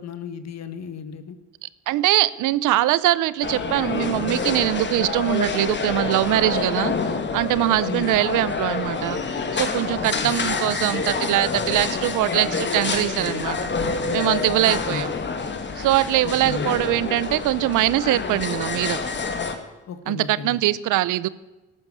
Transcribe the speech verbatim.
నన్ను ఇది అని ఏంటని? అంటే నేను చాలా సార్లు ఇట్లా చెప్పాను. మీ మమ్మీకి నేనెందుకు ఇష్టం ఉండట్లేదు. ఓకే. మాది లవ్ మ్యారేజ్ గదా! అంటే మా హస్బెండ్ రైల్వే ఎంప్లాయ్ అనమాట. సో, కొంచెం కట్నం కోసం thirty law thirty lakhs to forty lakhs tender ఇసారనమాట. మేమంత ఇవ్వలేకపోయాం. So, అట్లా ఇవ్వలేకపోవడం ఏంటంటే కొంచెం మైనస్ ఏర్పడింది నా మీద. ఓకే. అంత ఓకే. కట్నం తీసుకురాలేదు.